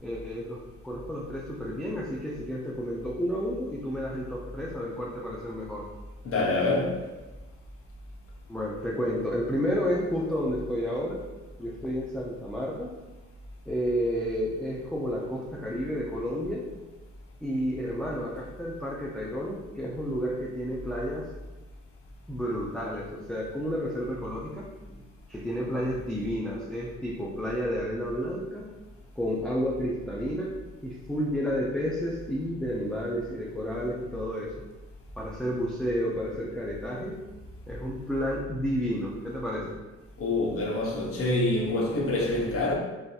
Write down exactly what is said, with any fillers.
Eh, los conozco los tres súper bien, así que si quieres te comento uno a uno y tú me das el top tres a ver cuál te parece el mejor. Dale, a ver. Bueno, te cuento. El primero es justo donde estoy ahora. Yo estoy en Santa Marta. Eh, es como la costa caribe de Colombia. Y hermano, acá está el Parque Tayrona, que es un lugar que tiene playas brutales. O sea, es como una reserva ecológica que tiene playas divinas. Es tipo playa de arena blanca con agua cristalina y full llena de peces y de animales y de corales y todo eso. Para hacer buceo, para hacer caretaje, es un plan divino. ¿Qué te parece? Uh, qué hermoso. Che, ¿y en cuánto precio está?